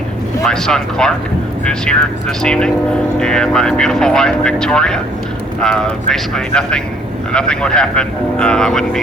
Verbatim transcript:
my son Clark, who's here this evening, and my beautiful wife Victoria. Uh, basically, nothing, nothing would happen. Uh, I wouldn't be